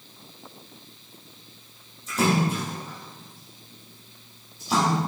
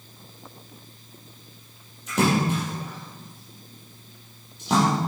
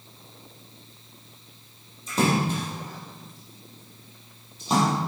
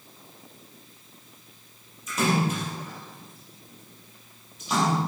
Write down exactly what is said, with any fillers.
(no speech)